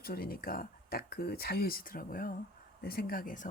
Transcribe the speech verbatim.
절이니까 딱 그 자유해지더라고요. 내 생각에서.